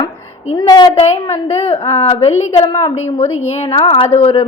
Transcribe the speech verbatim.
இந்த டைம் வந்து வெள்ளிக்கிழமை அப்படிங்கும்போது ஏன்னா அது ஒரு